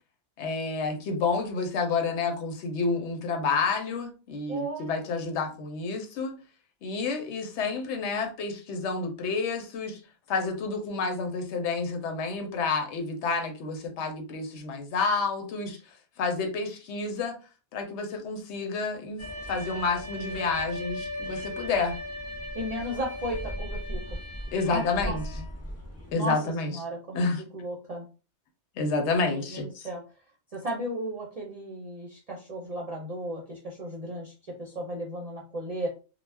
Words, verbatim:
Eh, que bom que você agora, né, conseguiu um trabalho e que vai te ajudar com isso. E e sempre, né, pesquisando preços, fazer tudo com mais antecedência também pra evitar, né, que você pague preços mais altos, fazer pesquisa pra que você consiga enf fazer o máximo de viagens que você puder. E menos afoita como eu fico. Ai, Exatamente. nossa. Nossa Exatamente. senhora, como eu fico louca. Meu Deus do Exatamente. céu. Você sabe o aqueles cachorros labrador, aqueles cachorros grandes que a pessoa vai levando na coleira?